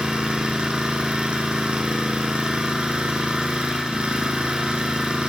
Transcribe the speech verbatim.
(no speech)